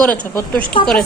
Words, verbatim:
করেছো প্রত্যুষ কি করেছো?